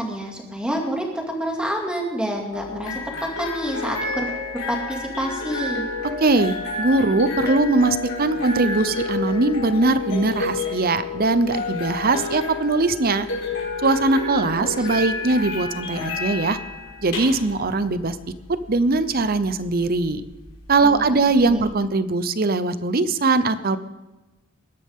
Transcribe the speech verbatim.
ya, supaya murid tetap merasa aman dan nggak merasa tertekan nih saat ikut berpartisipasi. Oke, guru perlu memastikan kontribusi anonim benar-benar rahasia dan gak dibahas siapa penulisnya. Suasana kelas sebaiknya dibuat santai aja ya, jadi semua orang bebas ikut dengan caranya sendiri. Kalau ada yang Oke. berkontribusi lewat tulisan atau